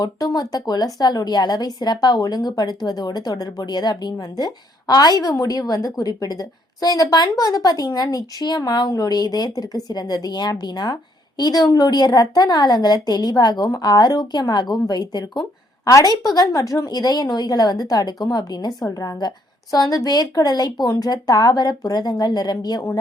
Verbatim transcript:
ஒட்டுமொத்த கொலஸ்ட்ராலுடைய அளவை சிறப்பாக ஒழுங்குபடுத்துவதோடு தொடர்புடையது அப்படின்னு வந்து ஆய்வு முடிவு வந்து குறிப்பிடுது. ஸோ இந்த பண்பு வந்து பார்த்தீங்கன்னா நிச்சயமாக உங்களுடைய இதயத்திற்கு சிறந்தது. ஏன் அப்படின்னா இது உங்களுடைய இரத்த நாளங்களை தெளிவாகவும் ஆரோக்கியமாகவும் வைத்திருக்கும், அடைப்புகள் மற்றும் இதய நோய்களை வந்து தடுக்கும் அப்படின்னு சொல்றாங்க. ஸோ அந்த வேர்க்கடலை போன்ற தாவர புரதங்கள் நிரம்பிய உணவு